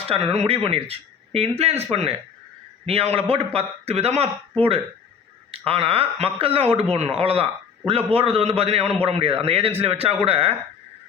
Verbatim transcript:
ஸ்டாண்டர்ட்னு முடிவு பண்ணிருச்சு. நீ இன்ஃப்ளூயன்ஸ் பண்ணு, நீ அவங்கள போட்டு பத்து விதமாக போடு, ஆனால் மக்கள் தான் ஓட்டு போடணும், அவ்வளோதான். உள்ளே போடுறது வந்து பார்த்தீங்கன்னா எவனும் போட முடியாது. அந்த ஏஜென்சியில் வச்சா கூட